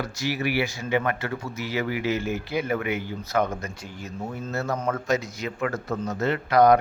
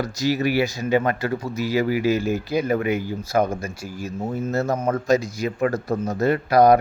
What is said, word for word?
G ക്രിയേഷൻ്റെ മറ്റൊരു പുതിയ വീഡിയോയിലേക്ക് എല്ലാവരെയും സ്വാഗതം ചെയ്യുന്നു. ഇന്ന് നമ്മൾ പരിചയപ്പെടുത്തുന്നത് ടാർ